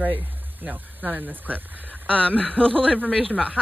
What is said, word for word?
right? No, not in this clip. Um, a little information about